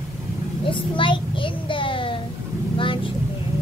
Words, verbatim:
It's like in the launch area.